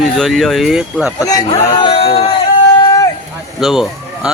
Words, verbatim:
જોઈ લો એકલા પતંગ લાગે જુઓ